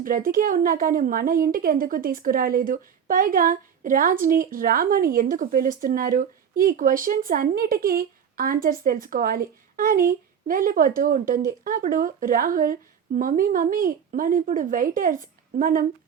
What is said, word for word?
బ్రతికే ఉన్నా కానీ మన ఇంటికి ఎందుకు తీసుకురాలేదు? పైగా రాజ్ని రామని ఎందుకు పిలుస్తున్నారు? ఈ క్వశ్చన్స్ అన్నిటికీ ఆన్సర్స్ తెలుసుకోవాలి అని వెళ్ళిపోతూ ఉంటుంది. అప్పుడు రాహుల్, మమ్మీ మమ్మీ మన ఇప్పుడు వెయిటర్స్ మనం